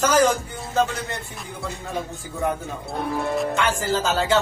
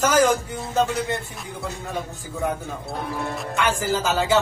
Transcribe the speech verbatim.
Sa ngayon, yung W F C, hindi ko pa rin alam kung sigurado na o cancel na talaga.